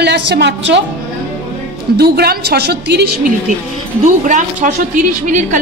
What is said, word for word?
চলে আসছে মাত্র দু গ্রাম ছশো তিরিশ মিলিতে, দু গ্রাম ছশো তিরিশ মিলির